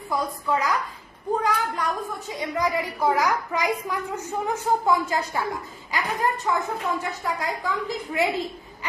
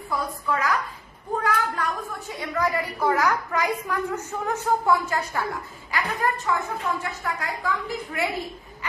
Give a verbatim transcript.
False করা, পুরা blouse হচ্ছে এমব্রয়ডারি করা। প্রাইস মাত্র ষোলোশো পঞ্চাশ টাকা, এক হাজার ছয়শো পঞ্চাশ টাকায় কমপ্লিট রেডি।